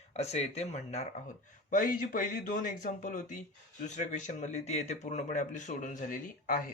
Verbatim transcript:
असे येथे म्हणणार आहोत. बघा ही जी पहिली दोन एक्झाम्पल होती दुसऱ्या क्वेश्चन मधली ती येथे पूर्णपणे आपली सोडून झालेली आहे.